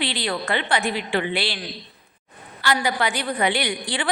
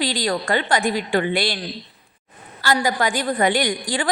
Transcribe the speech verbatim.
வீடியோக்கள் பதிவிட்டுள்ளேன். அந்த பதிவுகளில் இருபது